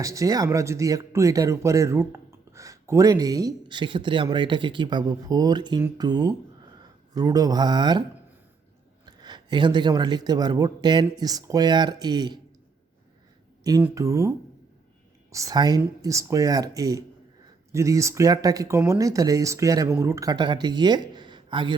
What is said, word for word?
আসছে। আমরা যদি একটু এটার উপরে রুট করে নেই সেক্ষেত্রে আমরা এটাকে কি পাবো, ফোর ইন্টু রুট ওভার, এখান থেকে আমরা লিখতে পারবো টেন স্কোয়ার এ ইন্টু সাইন স্কোয়ার এ। যদি স্কোয়ারটাকে কমন নেই তাহলে স্কোয়ার এবং রুট কাটাকাটি গিয়ে আগে